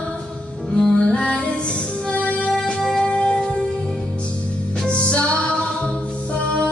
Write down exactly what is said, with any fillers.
Moonlight is